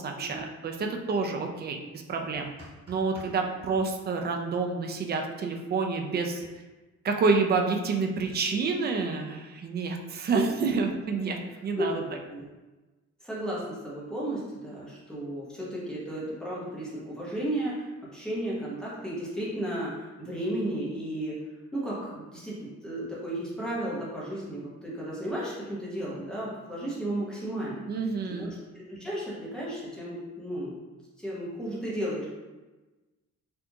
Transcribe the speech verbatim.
общают. То есть это тоже окей, без проблем. Но вот когда просто рандомно сидят в телефоне без какой-либо объективной причины, нет, нет, не надо так. Согласна с тобой полностью, да, что все-таки это, это правда признак уважения, общения, контакта и действительно времени. И, ну, как действительно т- такое есть правило, да, по жизни. Вот ты когда занимаешься каким-то делом, да, вот вложись в него максимально. Чем Мгм. больше ты переключаешься, отвлекаешься, тем, ну, тем хуже ты делаешь.